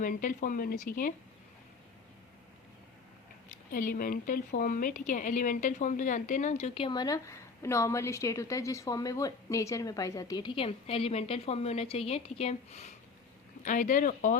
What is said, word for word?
Elemental form में होने चाहिए, एलिमेंटल फॉर्म में, ठीक है। एलिमेंटल फॉर्म तो जानते हैं ना, जो कि हमारा नॉर्मल स्टेट होता है, जिस फॉर्म में वो नेचर में पाई जाती है, ठीक है। एलिमेंटल फॉर्म में होना चाहिए, ठीक है। आइदर और